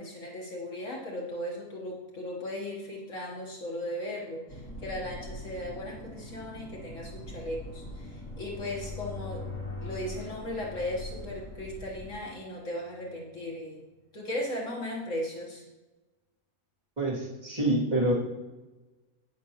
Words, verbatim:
de seguridad, pero todo eso tú lo, tú lo puedes ir filtrando solo de verlo, que la lancha sea de buenas condiciones y que tenga sus chalecos. Y pues como lo dice el nombre, la playa es súper cristalina y no te vas a arrepentir. ¿Tú quieres saber más o menos precios? Pues sí, pero